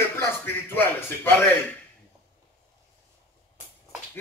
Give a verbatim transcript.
le plan spirituel, c'est pareil.